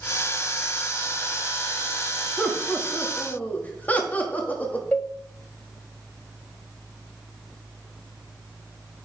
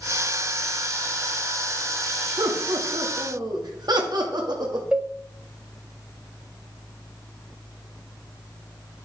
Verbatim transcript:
(no speech)